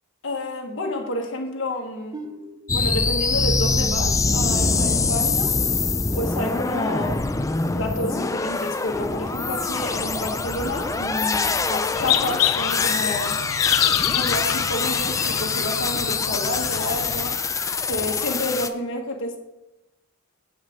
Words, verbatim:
Eh, bueno, por ejemplo, mm, bueno, dependiendo de dónde vas a, a España, pues hay como platos diferentes. Pero, por ejemplo, aquí en Barcelona, mm, las tapas son como muy así comunes, tipo si vas a un restaurante o algo, eh, siempre lo primero que te